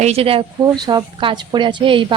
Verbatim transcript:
এই যে দেখো সব কাজ পড়ে আছে, এই